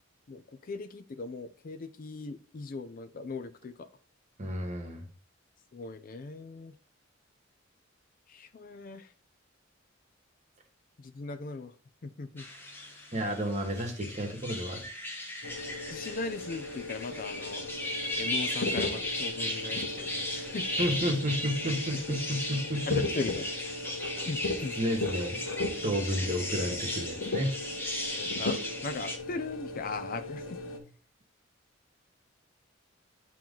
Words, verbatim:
もうこう経歴っていうかもう経歴以上のなんか能力というか、うん。すごいね。ひょえ自信なくなるわ。いやー、でもまあ目指していきたいところではある。自信ないですって言ったらまたあの、エムオー さんからまた当分がやってきて。あと一人ね。常々長文で送られてくるやつね。あ、なんか、てるんって、あーって。